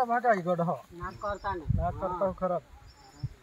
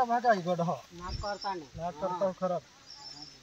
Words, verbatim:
मागाई गड हो नाक करता नाही नाक करता खराब